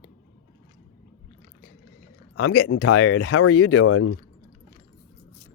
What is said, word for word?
I'm getting tired. How are you doing?